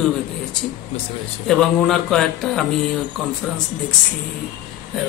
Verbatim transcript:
পেয়েছি এবং ওনার কয়েকটা আমি কনফারেন্স দেখছি।